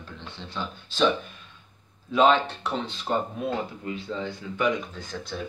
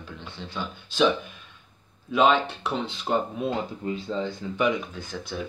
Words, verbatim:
but at the same time. So, like, comment, subscribe for more epic reviews, guys, and the bell icon for this episode.